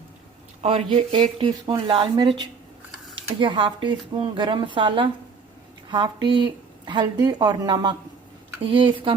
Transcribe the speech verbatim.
और ये एक टीस्पून लाल मिर्च, ये हाफ टी स्पून गरम मसाला, हाफ टी हल्दी और नमक, ये इसका